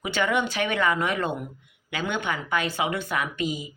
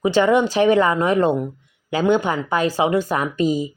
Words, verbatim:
คุณจะเริ่มใช้เวลาน้อยลงและเมื่อผ่านไป สองถึงสาม ปี